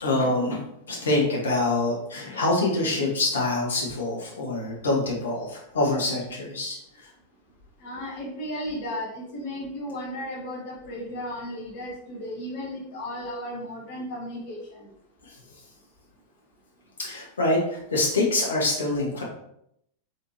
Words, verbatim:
um, think about how leadership styles evolve or don't evolve over centuries. Uh, it really does. It's make you wonder about the pressure on leaders today, even with all our modern communications. Right? The stakes are still incredible.